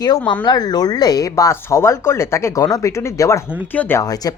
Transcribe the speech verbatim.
কেউ মামলার লড়লে বা সওয়াল করলে তাকে গণপিটুনি দেওয়ার হুমকিও দেওয়া হয়েছে।